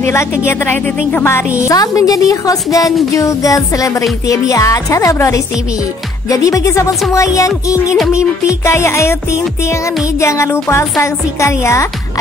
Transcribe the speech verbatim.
Bila kegiatan Ayu Ting Ting kemarin saat menjadi host dan juga selebriti di acara Brownies T V. Jadi bagi sahabat semua yang ingin mimpi kayak Ayu Ting Ting nih, jangan lupa saksikan ya